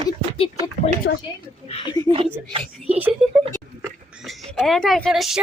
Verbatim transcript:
Evet arkadaşlar.